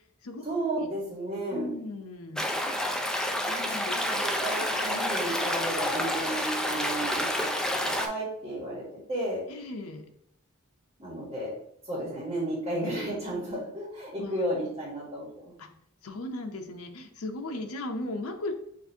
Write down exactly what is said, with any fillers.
すごくそうですね。うーん。はいって言われてえてえ。なので、そうですね、年にいっかいぐらいちゃんと行くようにしたいなと思ってます。あ、そうなんですね。すごい、じゃあもう、まく